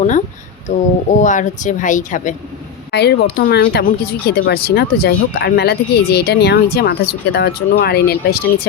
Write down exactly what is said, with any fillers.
না, তো ও আর হচ্ছে ভাই খাবে। বাইরের বর্তমানে আমি তেমন কিছুই খেতে পারছি না। তো যাই হোক, আর মেলা থেকে এই যে এটা নেওয়া হয়েছে মাথা চুলকে দেওয়ার জন্য, আর এই নেল পালিশটা নিচ্ছে